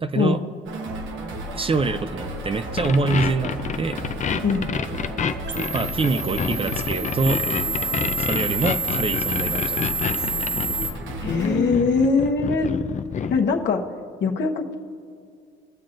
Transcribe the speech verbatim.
だけど、うん、塩を入れることによってめっちゃ重い水になって、うん、まあ、筋肉をいくらつけるとそれよりも軽い存在になるじゃないです。へえ、なんかよくよく